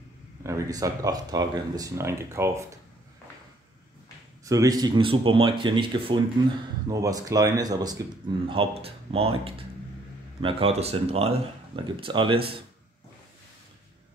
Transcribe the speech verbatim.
Ja, wie gesagt, acht Tage ein bisschen eingekauft. So richtig einen Supermarkt hier nicht gefunden, nur was Kleines, aber es gibt einen Hauptmarkt, Mercado Central, da gibt es alles.